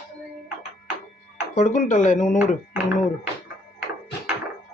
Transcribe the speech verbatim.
పడుకుంటాలే నువ్వు నూరు నువ్వు నూరు